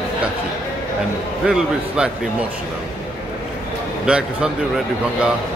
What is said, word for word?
touching and a little bit slightly emotional. Director Sandeep Reddy Banga